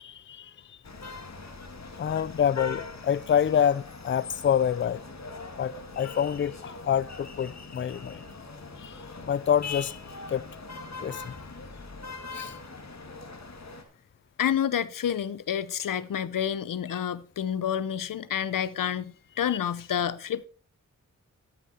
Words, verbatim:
I have dabbled. I tried an app for a while, but I found it hard to quit my mind. My thoughts just kept racing. I know that feeling. It's like my brain in a pinball machine and I can't turn off the flip.